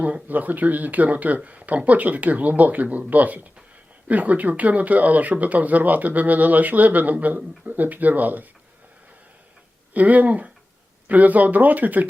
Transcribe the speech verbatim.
Захотів її кинути, там почва такий глибокий був, досить. Він хотів кинути, але щоб там зірвати, би ми не знайшли, би не підірвалися. І він прив'язав дротик такий.